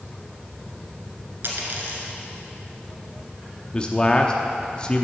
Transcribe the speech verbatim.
This last, see